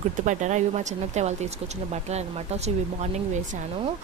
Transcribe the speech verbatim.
గుర్తుపట్టారా, ఇవి మా చిన్నత్తయ్య వాళ్ళు తీసుకొచ్చిన బట్టలు అనమాట. సో ఇవి మార్నింగ్ వేసాను.